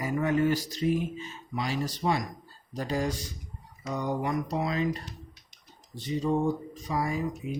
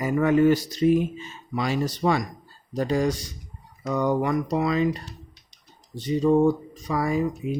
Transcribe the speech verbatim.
n value is three minus one, that is uh, one point zero five in